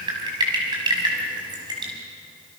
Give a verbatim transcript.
(no speech)